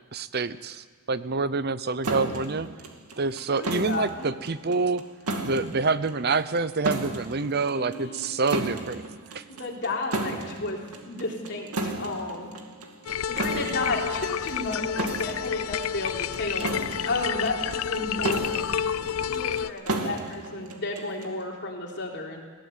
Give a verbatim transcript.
states, like Northern and Southern California. There's so even like the people, the they have different accents, they have different lingo. Like it's so different. The dialect was distinct. Um, Sabrina did not too much, but definitely enough to be able to tell. Oh, that person's more here, and that person's definitely more from the Southern